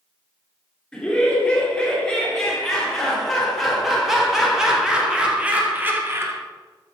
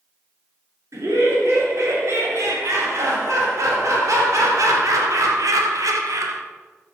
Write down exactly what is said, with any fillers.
(no speech)